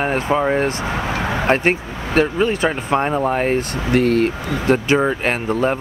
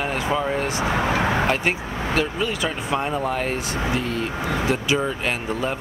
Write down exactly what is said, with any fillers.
As far as, I think they're really starting to finalize the the dirt and the level